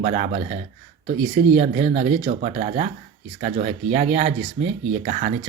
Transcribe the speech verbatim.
बराबर है। तो इसीलिए अंधेर नगरी चौपट राजा इसका जो है किया गया है, जिसमें ये कहानी